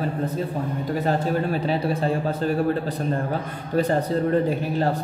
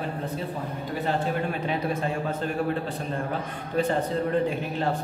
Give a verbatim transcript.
One plus के phone में। तो कैसे आज के वीडियो में इतना है। तो कैसे आगे पास वीडियो पसंद आएगा। तो कैसे आज के वीडियो देखने के लिए आप